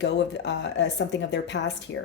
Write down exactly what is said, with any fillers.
go of uh, uh, something of their past here.